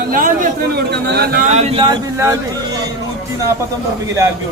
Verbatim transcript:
ലാൽബി എത്ര കൊടുക്കാം? ലാൽബി ലാൽബി ലാൽബി നൂറ്റി നാപ്പത്തൊമ്പത് രൂപയ്ക്ക് ലാൽബി